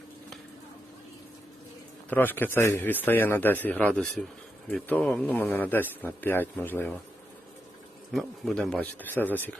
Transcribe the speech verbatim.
Трошки цей відстає на десять градусів від того, ну не на десять, на п'ять можливо. Ну, будемо бачити, все засікаємо.